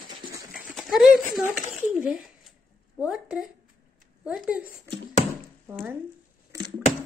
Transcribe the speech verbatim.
Arey, it's not clicking, Ray. What, Ray? What is? One,